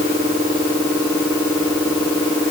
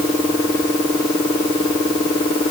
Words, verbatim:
(no speech)